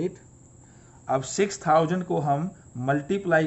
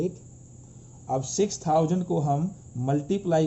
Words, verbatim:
अब six thousand को हम मल्टीप्लाई